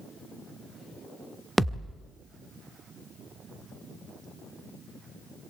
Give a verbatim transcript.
(no speech)